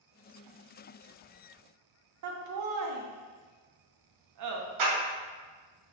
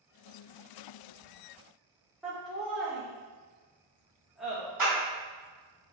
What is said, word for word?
A boy. Oh.